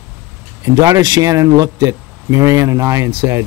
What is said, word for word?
And daughter Shannon looked at Marianne and I and said,